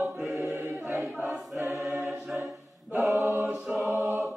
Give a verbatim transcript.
Pytaj pasterze, do